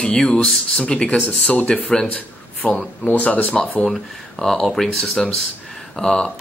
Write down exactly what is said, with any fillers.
to use simply because it's so different from most other smartphone uh, operating systems. Uh,